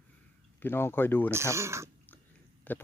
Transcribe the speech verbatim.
พี่น้องคอยดูนะครับ